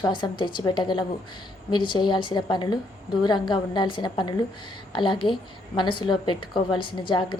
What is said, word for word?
విశ్వాసం తెచ్చిపెట్టగలవు. మీరు చేయాల్సిన పనులు, దూరంగా ఉండాల్సిన పనులు, అలాగే మనసులో పెట్టుకోవాల్సిన జాగ్రత్త